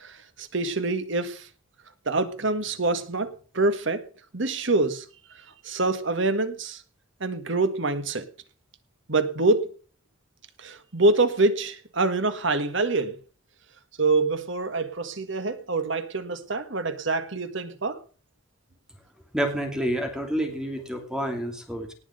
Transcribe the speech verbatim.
especially if the outcomes was not perfect. This shows self-awareness and growth mindset, but both both of which are you know highly valued. So before I proceed ahead, I would like to understand what exactly you think about. Definitely, I totally agree with your points. So, which